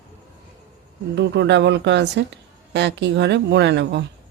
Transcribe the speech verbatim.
দুটো double crochet একই ঘরে বুনে নেব।